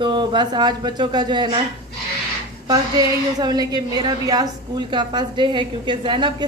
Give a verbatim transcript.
तो बस आज बच्चों का जो है ना फर्स्ट डे है, यूँ समझ लें कि मेरा भी आज स्कूल का फर्स्ट डे है, क्योंकि ज़ैनब के